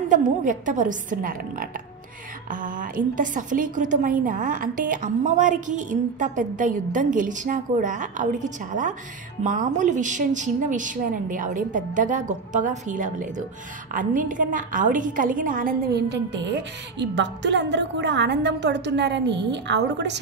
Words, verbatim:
ఆనందము వ్యక్తపరుస్తున్నారనమాట. ఇంత సఫలీకృతమైన అంటే అమ్మవారికి ఇంత పెద్ద యుద్ధం గెలిచినా కూడా ఆవిడికి చాలా మామూలు విషయం, చిన్న విషయమేనండి. ఆవిడేం పెద్దగా గొప్పగా ఫీల్ అవ్వలేదు. అన్నింటికన్నా ఆవిడికి కలిగిన ఆనందం ఏంటంటే ఈ భక్తులందరూ కూడా ఆనందం పడుతున్నారని ఆవిడ కూడా